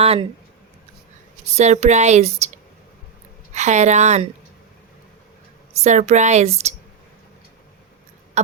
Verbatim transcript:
surprised हैरान, surprised